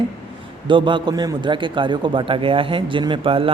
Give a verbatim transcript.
दो भागों में मुद्रा के कार्यों को बांटा गया है, जिनमें पहला